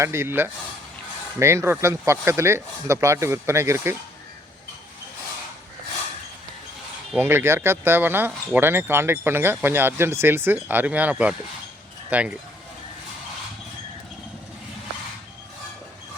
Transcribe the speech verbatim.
Land இல்லை. Main ரோட்லேருந்து பக்கத்துலேயே இந்த பிளாட்டு விற்பனைக்கு இருக்குது. உங்களுக்கு யாருக்காவது தேவைன்னா உடனே கான்டாக்ட் பண்ணுங்கள். கொஞ்சம் அர்ஜென்ட் சேல்ஸு, அருமையான பிளாட்டு. தேங்க்யூ.